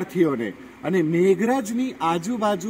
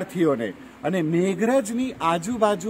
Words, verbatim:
વિદ્યાર્થીઓને અને મેઘરજની આજુબાજુ